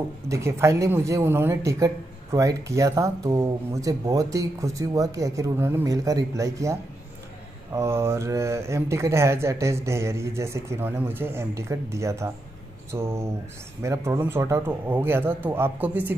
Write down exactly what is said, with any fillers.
देखिए फाइनली मुझे उन्होंने टिकट प्रोवाइड किया था, तो मुझे बहुत ही खुशी हुआ कि आखिर उन्होंने मेल का रिप्लाई किया। और M ticket has attached hair, ये जैसे कि इन्होंने मुझे एम टिकट दिया था। तो मेरा प्रॉब्लम सॉर्ट आउट हो गया था। तो आपको भी